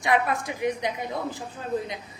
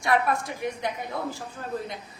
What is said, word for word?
চার পাঁচটা ড্রেস দেখাইলো, আমি সবসময় বলি না